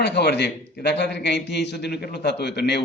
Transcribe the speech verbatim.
ખબર છે કે દાખલા તરીકે અહીંથી અહીં સુધીનું કેટલું થતું હોય તો નેવું